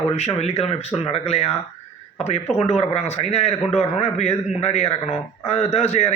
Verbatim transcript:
ஒரு விஷயம் வெள்ளிக்கிழமை எபிசோட் நடக்கலையா, அப்போ எப்போ கொண்டு வர போகிறாங்க, சனி ஞாயிறு கொண்டு வரணும்னா இப்போ எதுக்கு முன்னாடி இறக்கணும், அது தேர்ஸ்டே